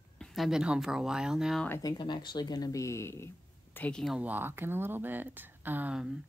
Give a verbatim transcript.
I've been home for a while now. I think I'm actually going to be taking a walk in a little bit. Um,